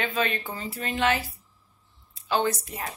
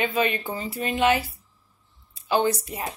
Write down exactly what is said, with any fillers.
Whatever you're going through in life, always be happy.